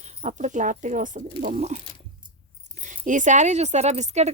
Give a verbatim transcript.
అప్పుడు క్లారిటీగా వస్తుంది బొమ్మ. ఈ శారీ చూస్తారా, బిస్కెట్